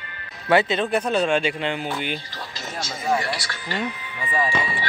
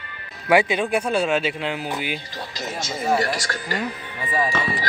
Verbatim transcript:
भाई तेरे को कैसा लग रहा है देखने में मूवी? मजा आ रहा है, मजा आ रहा है।